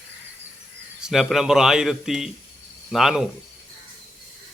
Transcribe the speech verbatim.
Snap number ആയിരത്തി നാനൂറ്.